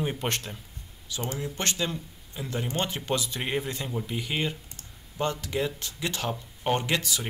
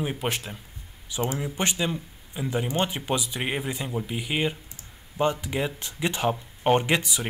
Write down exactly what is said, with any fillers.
we push them. So when we push them in the remote repository, everything will be here, but get GitHub or get sorry